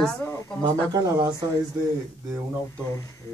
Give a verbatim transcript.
¿O cómo Mamá está? Calabaza es de, de un autor... Eh,